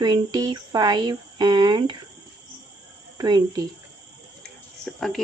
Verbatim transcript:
twenty-five and twenty. So again